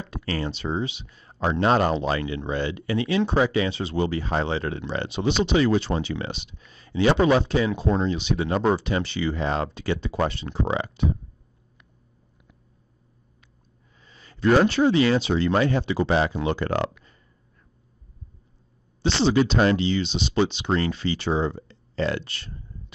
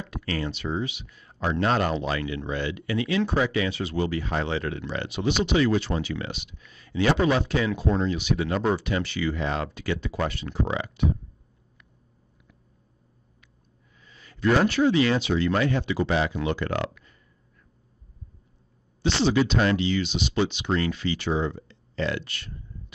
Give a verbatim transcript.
answers are not outlined in red, and the incorrect answers will be highlighted in red. So this will tell you which ones you missed. In the upper left-hand corner, you'll see the number of attempts you have to get the question correct. If you're unsure of the answer, you might have to go back and look it up. This is a good time to use the split screen feature of Edge.